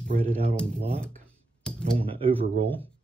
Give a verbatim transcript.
Spread it out on the block. Don't want to over roll.